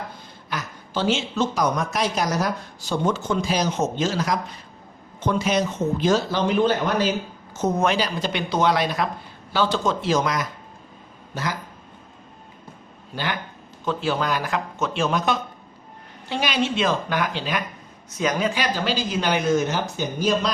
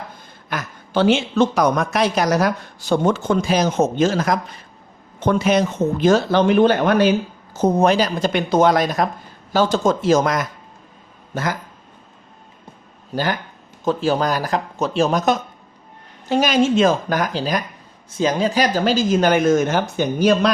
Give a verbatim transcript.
อ่ะตอนนี้ลูกเต่ามาใกล้กันแล้วครับสมมุติคนแทงหกเยอะนะครับคนแทงหกเยอะเราไม่รู้แหละว่าในคุมไว้เนี่ยมันจะเป็นตัวอะไรนะครับเราจะกดเอี่ยวมานะฮะนะฮะกดเอี่ยวมานะครับกดเอี่ยวมาก็ง่ายๆนิดเดียวนะฮะเห็นไหมฮะเสียงเนี่ยแทบจะไม่ได้ยินอะไรเลยนะครับเสียงเงียบมาก